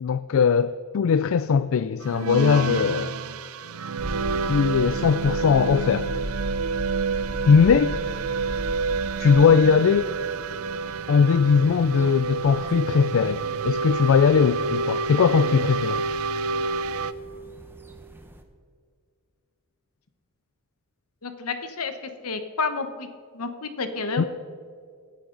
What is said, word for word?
Donc, euh, tous les frais sont payés. C'est un voyage euh, qui est cent pour cent offert. Mais tu dois y aller en déguisement de, de ton fruit préféré. Est-ce que tu vas y aller ou, ou pas? C'est quoi ton fruit préféré? Donc la question est, est-ce que c'est quoi mon fruit, mon fruit préféré?